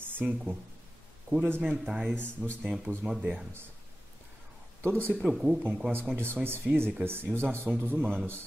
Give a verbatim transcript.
cinco. Curas mentais nos tempos modernos. Todos se preocupam com as condições físicas e os assuntos humanos,